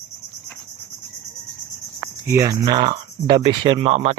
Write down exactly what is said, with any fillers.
Yan, na the best yan mga kamati.